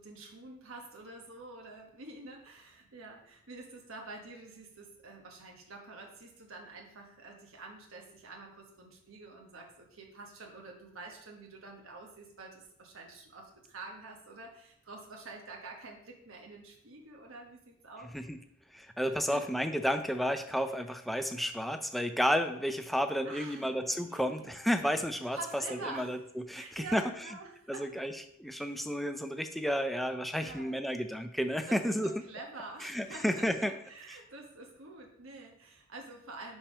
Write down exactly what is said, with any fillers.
den Schuhen passt oder so oder wie, ne? Ja, wie ist es da bei dir? Du siehst es äh, wahrscheinlich lockerer. Ziehst du dann einfach äh, dich an, stellst dich einmal kurz vor den Spiegel und sagst, okay, passt schon, oder du weißt schon, wie du damit aussiehst, weil du es wahrscheinlich schon oft getragen hast, oder brauchst du wahrscheinlich da gar keinen Blick mehr in den Spiegel, oder wie sieht's aus? Also pass auf, mein Gedanke war, ich kaufe einfach weiß und schwarz, weil egal welche Farbe dann irgendwie mal dazu kommt, weiß und schwarz Passt passt halt immer immer. dazu. Ja, Genau. genau. Also eigentlich schon so, so ein richtiger, ja, wahrscheinlich ein Ja. Männergedanke, ne? So. Clever. Das ist gut. Nee. Also vor allem